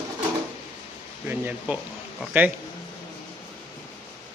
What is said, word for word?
Ganyan po. Okay?